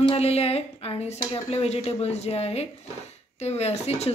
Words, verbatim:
झालेले आहे आणि सगळे आपले व्हेजिटेबल्स जे आहे ते व्यवस्थित